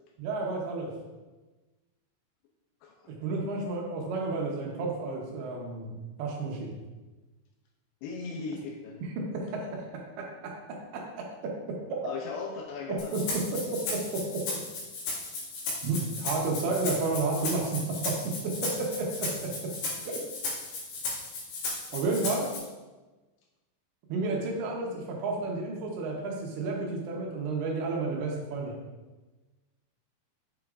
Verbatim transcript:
Ja, er weiß alles. Ich benutze manchmal aus Langeweile seinen Kopf als ähm, Waschmaschine. Aber ich habe auch daran gedacht. Du musst harte Zeiten davon nachzulassen. Auf jeden Fall, Mimi erzählt mir alles, ich verkaufe dann die Infos oder erpresse die Celebrities damit und dann werden die alle meine besten Freunde.